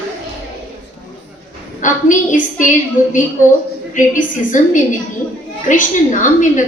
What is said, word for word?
अपनी इस तेज बुद्धि को क्रिटिसिज्म में नहीं, कृष्ण नाम में